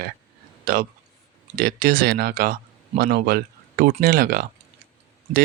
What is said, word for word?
है। तब दैत्य सेना का मनोबल टूटने लगा।